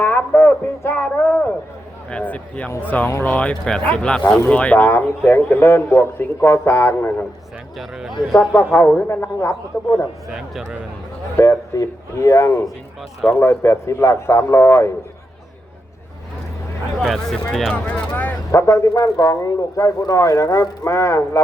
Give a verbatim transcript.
สามเด้อพี่ชาเด้อแปดสิบเพียงสองร้อยแปดสิบลากสามร้อยสามแสงเจริญบวกสิงห์กอซางนะครับแสงเจริญซัดว่าเขาให้มันนั่งรับจะพูดอ่ะแสงเจริญแปดสิบเพียงสองร้อยแปดสิบลากสามร้อยแปดสิบเพียงครับทางทีมงานของลูกชายผู้น้อยนะครับมา